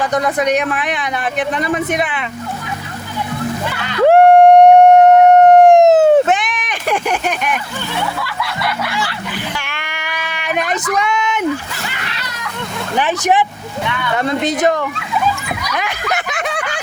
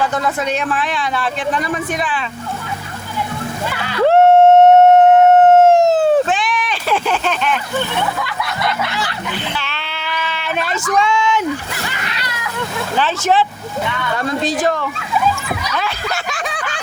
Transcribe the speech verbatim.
Patula sa liya mga yan, nakakit na naman sila. Woo! Be! Ah, nice one! Nice shot! Tamang video.